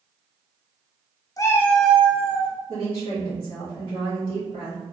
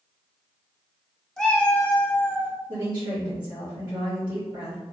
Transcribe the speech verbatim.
Living straight in itself and drawing a deep breath.